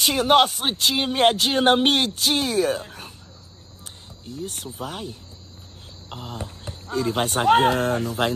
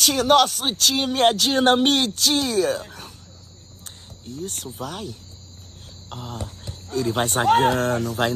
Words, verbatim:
Nosso time é dinamite. Isso, vai. Ah, ele vai zagando, vai